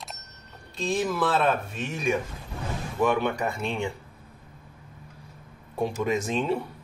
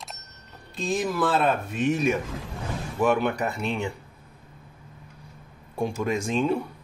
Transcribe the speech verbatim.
Que maravilha! Agora uma carninha com purezinho.